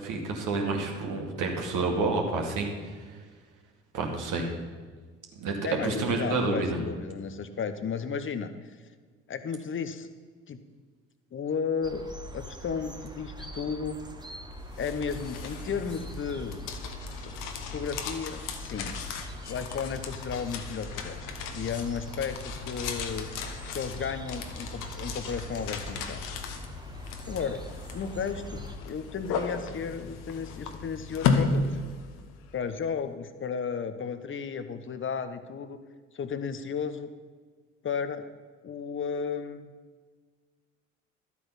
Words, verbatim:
Ficam-se ali mais. Tem pressão da bola, pá, assim. Pá, não sei. Até é, por isso estou mesmo na dúvida. Mesmo nesse aspecto, mas imagina, é como te disse, tipo, o, a questão disto tudo é mesmo, em termos de fotografia, sim, o iPhone é considerado muito melhor que o resto. E é um aspecto que, que eles ganham em, em comparação ao resto do mercado. Agora, no resto, eu tenderia a ser tendencioso para todos. Para jogos, para, para bateria, para utilidade e tudo, sou tendencioso para o, uh,